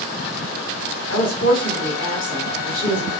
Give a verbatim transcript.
I was fortunately absent, and she was